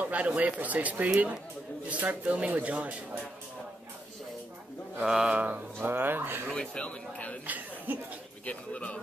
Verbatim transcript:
Right away for sixth period, just start filming with Josh. Uh, alright. What are we filming, Kevin? We're getting a little...